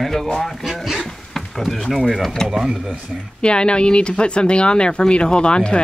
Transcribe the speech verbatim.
Kind of lock it, but there's no way to hold on to this thing. Yeah, I know. You need to put something on there for me to hold on yeah. to it.